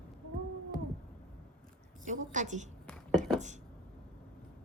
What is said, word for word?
요거까지 같이.